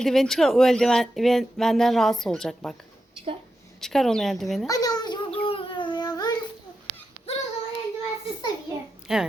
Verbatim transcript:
Eldiveni çıkar. O eldiven benden rahatsız olacak bak. Çıkar. Çıkar onu eldiveni. Anne onu çok korkuyorum ya. Böyle dur o zaman eldivensiz takayım. Evet.